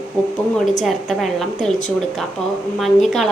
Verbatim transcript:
ഉപ്പും കൂടി ചേർത്ത വെള്ളം തെളിച്ചു കൊടുക്കുക. അപ്പോൾ മഞ്ഞ കളർ